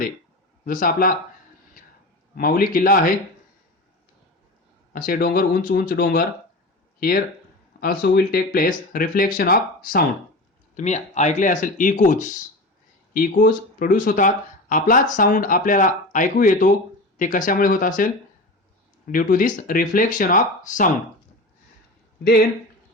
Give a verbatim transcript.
जसं आपला माऊली किल्ला आहे, असे डोंगर, उंच उंच डोंगर. Here also will take place reflection of sound. तुम्ही ऐकले असेल इकोज. इकोज प्रोड्यूस होतात. आपलाच साऊंड आपल्याला ऐकू येतो. ते कशामुळे होत असेल? Due to this reflection of sound. Then